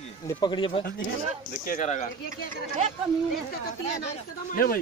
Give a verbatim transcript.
पकड़िए भाई, क्या करेगा? ले भाई